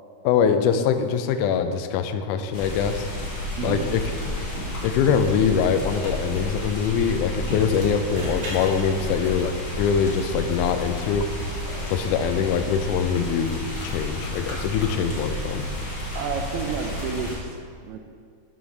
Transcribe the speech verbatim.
Oh wait, just like just like a discussion question, I guess. Like if if you're gonna rewrite one of the endings of a movie, like if there was any of the Mar- Marvel movies that you're like really just like not into, especially the ending, like which one would you change? I guess if you could change one of them. I think my biggest